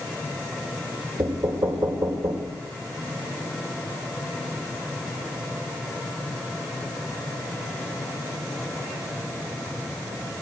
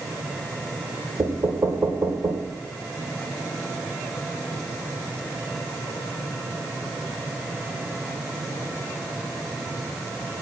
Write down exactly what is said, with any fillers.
(no speech)